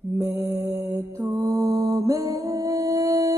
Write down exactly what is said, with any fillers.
目と目